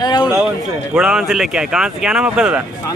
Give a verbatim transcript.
गुड़ावन से गुड़ावन से लेके आए। कहाँ से, क्या नाम आपका दादा?